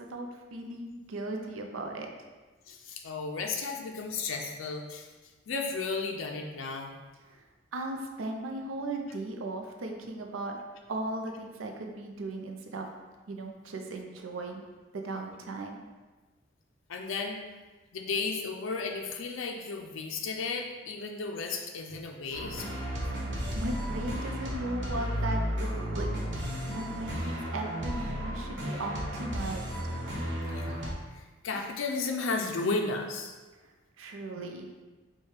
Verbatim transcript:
without feeling guilty about it. Oh, rest has become stressful. We've really done it now. I'll spend my whole day off thinking about all the things I could be doing instead of, you know, just enjoying the downtime. And then the day is over and you feel like you've wasted it, even though rest isn't a waste. My brain doesn't know what that do, but movement every moment should be optimized. Yeah. Capitalism has ruined us. Truly.